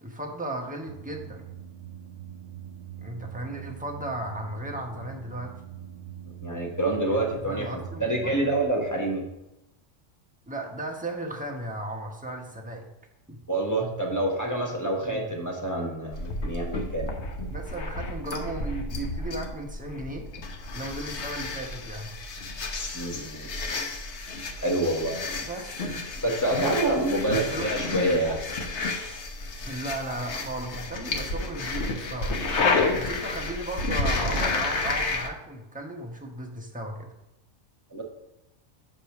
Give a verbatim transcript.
الفضة غلت جدا. انت فاهمني؟ الفضة عن غير عن زمان دلوقتي. يعني الجرام دلوقتي فاهم ثمانية وخمسين، ده قصدي؟ الرجالي ده ولا الحريمي؟ لا، ده سعر الخام يا عمر، سعر السبائك. والله طب لو حاجة مثلا، لو خاتم مثلا ممكن يعمل كام؟ مثلا خاتم جرامه بي- بيبتدي معاك من تسعين جنيه لو لبس أول اللي فاتت يعني. مم. حلو والله. بس كده. بس أسعارها مبالغ فيها شوية يعني. لا لا لا خالص، عشان يبقى شغل كبير سوا. بس انت خليني برضه اقعد اقعد معاك ونتكلم ونشوف بيزنس سوا كده.